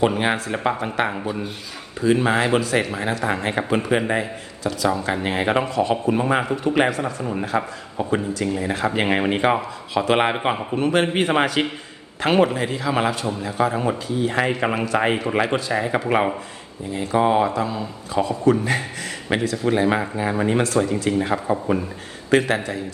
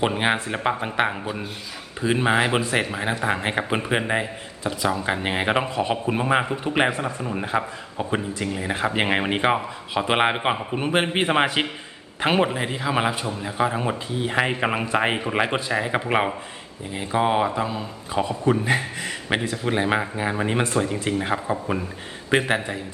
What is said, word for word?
ผลงานศิลปะต่างๆบนพื้นไม้บนเศษไม้ต่างๆให้กับเพื่อนๆได้จับจองกันยังไงก็ต้องขอขอบคุณมากๆทุกๆแรงสนับสนุนนะครับขอบคุณจริงๆเลยนะครับยังไงวันนี้ก็ขอตัวลาไปก่อนขอบคุณเพื่อนๆพี่สมาชิกทั้งหมดเลยที่เข้ามารับชมแล้วก็ทั้งหมดที่ให้กำลังใจกดไลค์กดแชร์ให้กับพวกเรายังไงก็ต้องขอขอบคุณไม่รู้จะพูดอะไรมากงานวันนี้มันสวยจริงๆนะครับขอบคุณตื้นตันใจจริง